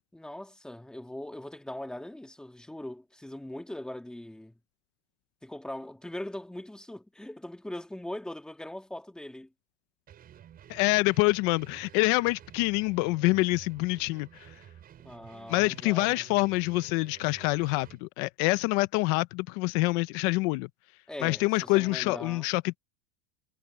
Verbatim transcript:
Nossa, eu vou, eu vou ter que dar uma olhada nisso, juro. Preciso muito agora de, de comprar. um- Primeiro que eu tô muito, su- eu tô muito curioso com o moedor, depois eu quero uma foto dele. É, depois eu te mando. Ele é realmente pequenininho, um vermelhinho assim, bonitinho. Ah, Mas é, tipo, tem várias legal. formas de você descascar ele rápido. É, essa não é tão rápida porque você realmente tem que deixar de molho. Mas É, tem se umas você coisas de um, cho- um molhar. choque.